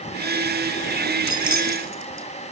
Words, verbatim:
(no speech)